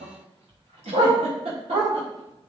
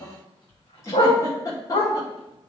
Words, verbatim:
(no speech)